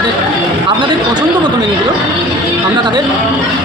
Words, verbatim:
আপনাদের পছন্দ মতো মেনুগুলো আমরা তাদের